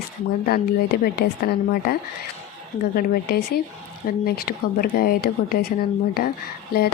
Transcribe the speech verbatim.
పెట్టేస్తాం కదా, అందులో అయితే పెట్టేస్తాను అనమాట. ఇంకా అక్కడ పెట్టేసి నెక్స్ట్ కొబ్బరికాయ అయితే కొట్టేసాను అనమాట. లేదా